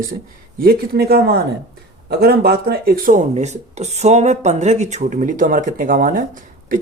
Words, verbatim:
ये कितने का मान है? अगर हम बात करें एक सौ उन्नीस तो सौ में पंद्रह की छूट मिली तो हमारा कितने का मान है?